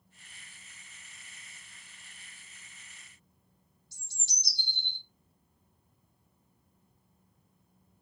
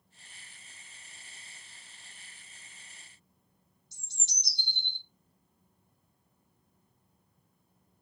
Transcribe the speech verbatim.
(no speech)